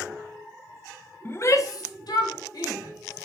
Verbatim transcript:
Mister Peanut.